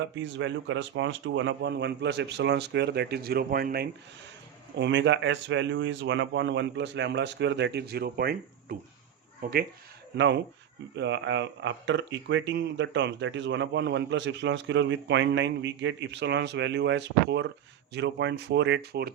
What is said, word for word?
P's value corresponds to one upon one plus epsilon square, that is zero point nine. Omega S value is one upon one plus lambda square, that is zero point two. Okay. Now uh, after equating the terms, that is one upon one plus epsilon square with zero point nine, we get epsilon's value as four zero point four eight four